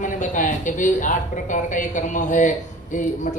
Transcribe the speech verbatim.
मैंने बताया कि भाई आठ प्रकार का ये कर्म है, ये मतलब